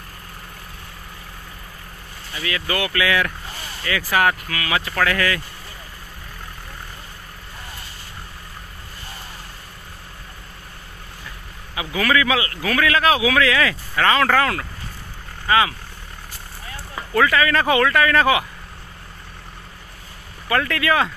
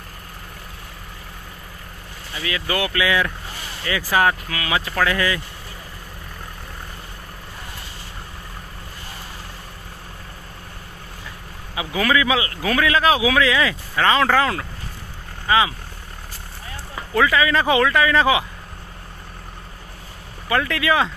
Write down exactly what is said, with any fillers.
अभी ये दो प्लेयर एक साथ मच पड़े हैं। अब घुमरी मल घुमरी लगाओ, घुमरी है राउंड राउंड आम उल्टा भी नाखो, उल्टा भी नाखो, पलटी दियो।